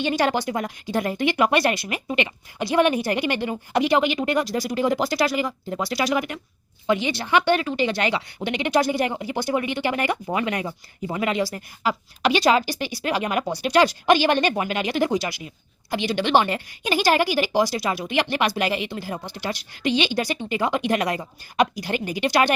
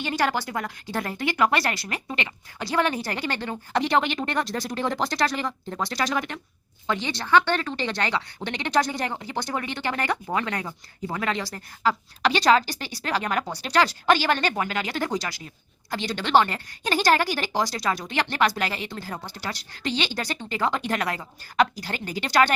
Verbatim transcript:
ये नहीं चाह पॉजिटिव वाला किधर रहे, तो ये क्लॉकवाइज डायरेक्शन में टूटेगा, और ये वाला नहीं चाहेगा कि मैं इधर हूँ। अब ये क्या होगा, ये टूटेगा, जिधर से टूटेगा उधर पॉजिटिव चार्ज लगेगा, इधर पॉजिटिव चार्ज लगा देते हैं, और ये जहाँ पर टूटेगा जाएगा उधर नेगेटिव चार्ज लेके जाएगा, और ये पॉजिटिव ऑलरेडी तो क्या बनाएगा, बॉन्ड बनाएगा, ये बॉन्ड बना लिया उसने। अब अब ये चार्ज इस पे इस पे आ गया हमारा पॉजिटिव चार्ज, और ये वाले ने बॉन्ड बना लिया, तो इधर कोई चार्ज नहीं है। अब ये जो डबल बॉन्ड है ये नहीं चाहेगा कि इधर एक पॉजिटिव चार्ज हो, तो ये अपने पास बुलाएगा, ये तुम इधर आओ पॉजिटिव चार्ज, तो ये इधर से टूटेगा और इधर लगाएगा। अब इधर एक नेगेटिव चार्ज